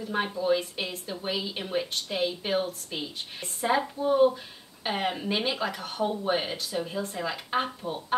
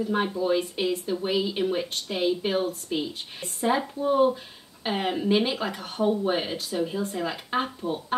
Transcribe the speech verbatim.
with my boys is the way in which they build speech. Seb will um, mimic like a whole word, so he'll say like apple,